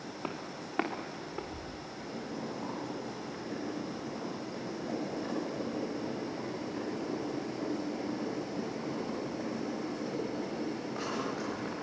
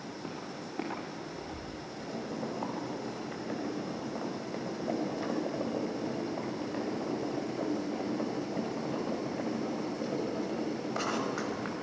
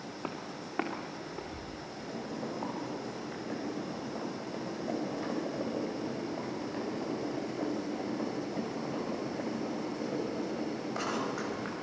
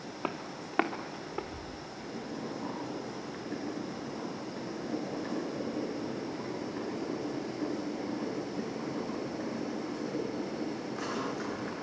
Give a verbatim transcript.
(no speech)